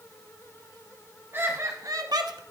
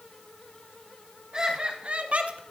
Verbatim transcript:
(no speech)